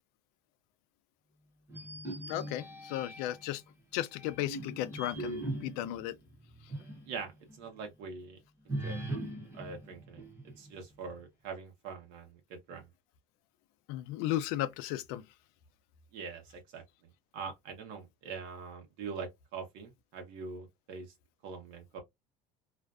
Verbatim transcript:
Okay, so yeah, just just to get basically get drunk and be done with it. Yeah, it's not like we enjoy uh, drinking it. It's just for having fun and get drunk. Mhm. Loosen up the system. Yes, exactly. Uh, I don't know. Uh, do you like coffee? Have you tasted Colombian coffee?